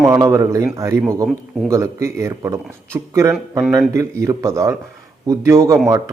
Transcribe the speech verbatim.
மாணவர்களின் அறிமுகம் உங்களுக்கு ஏற்படும். சுக்கிரன் பன்னெண்டில் இருப்பதால் உத்தியோக மாற்றம்